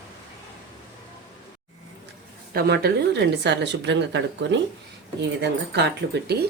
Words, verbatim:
టమాటాలు రెండుసార్లు శుభ్రంగా కడుక్కొని ఈ విధంగా కాట్లు పెట్టి